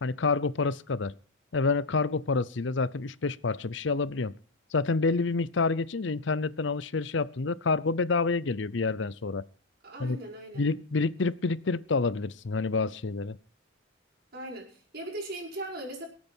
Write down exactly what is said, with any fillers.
Hani kargo parası kadar. E ben kargo parasıyla zaten üç beş parça bir şey alabiliyorum. Zaten belli bir miktarı geçince internetten alışveriş yaptığında kargo bedavaya geliyor bir yerden sonra. Hani Aynen aynen. birik, biriktirip biriktirip de alabilirsin hani bazı şeyleri. Aynen. Ya bir de şu imkan oluyor. Mesela